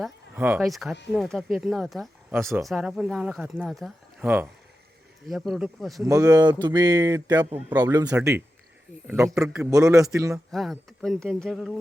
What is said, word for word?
काहीच खात नव्हता, पेत नव्हता, असं सारा पण चांगला खात नव्हता. हा, या प्रोडक्ट पासून. मग तुम्ही त्या प्रॉब्लेमसाठी डॉक्टर बोलवले असतील ना? हा, पण त्यांच्याकडून